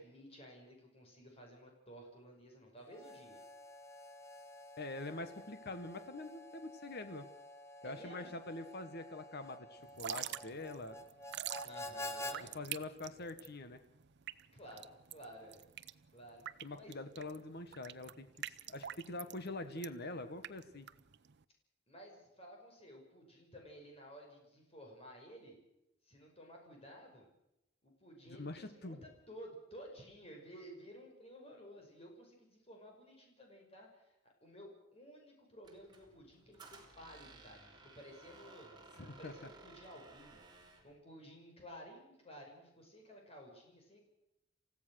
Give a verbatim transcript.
permite ainda que eu consiga fazer uma torta holandesa, não. Talvez um dia. É, ela é mais complicada mesmo, mas também não tem muito segredo, não. Eu É acho mais mesmo? chato ali fazer aquela camada de chocolate dela e Aham. fazer ela ficar certinha, né? Claro, claro, é. Claro. Tomar Mas, cuidado pra ela não desmanchar. Ela tem que. Acho que tem que dar uma congeladinha nela, alguma coisa assim. mas falar com você, o pudim também ali na hora de desenformar ele, se não tomar cuidado, o pudim ele Desmancha tudo. desmonta todo, todinho, vi- vira um trem horroroso. E eu consegui desenformar bonitinho também, tá? O meu único problema do meu pudim é que ele ficou pálido, cara. Ficou parecendo, ficou parecendo um pudim albino. Um pudim clarinho, clarinho, ficou sem aquela caldinha, sem